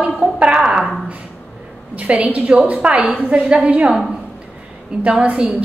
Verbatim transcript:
em comprar armas, diferente de outros países ali da região. Então, assim,